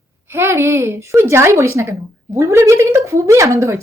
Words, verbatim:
হ্যাঁ রে, তুই যাই বলিস না কেন, বুলবুলের বিয়েতে কিন্তু খুবই আনন্দ হয়েছে।